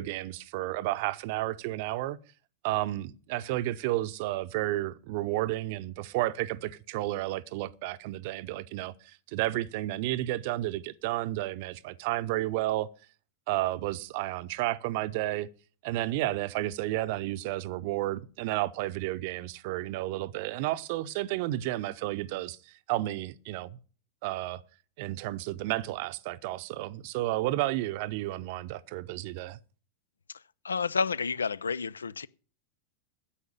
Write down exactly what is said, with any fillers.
games for about half an hour to an hour. Um, I feel like it feels uh, very rewarding. And before I pick up the controller, I like to look back on the day and be like, you know, did everything that needed to get done? Did it get done? Did I manage my time very well? Uh, was I on track with my day? And then, yeah, then if I can say, yeah, then I use it as a reward. And then I'll play video games for, you know, a little bit. And also, same thing with the gym. I feel like it does help me, you know, uh, in terms of the mental aspect also. So, uh, what about you? How do you unwind after a busy day? Oh, it sounds like you got a great routine.